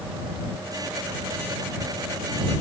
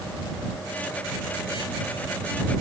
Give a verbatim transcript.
(no speech)